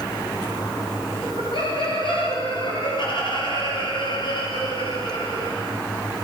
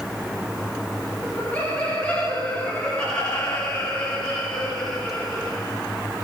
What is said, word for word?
(no speech)